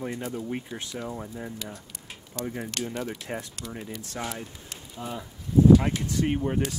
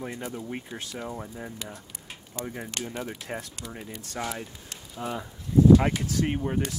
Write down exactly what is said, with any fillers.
another week or so, and then uh, probably going to do another test, burn it inside. Uh, I could see where this